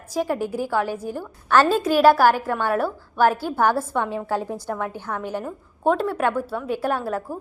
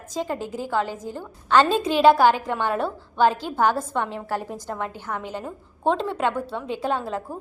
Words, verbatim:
ప్రత్యేక డిగ్రీ కాలేజీలు, అన్ని క్రీడా కార్యక్రమాలలో వారికి భాగస్వామ్యం కల్పించడం వంటి హామీలను కూటమి ప్రభుత్వం వికలాంగులకు